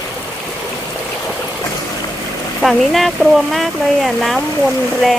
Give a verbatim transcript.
ฝั่งนี้น่ากลัวมากเลยอ่ะน้ำวนแรง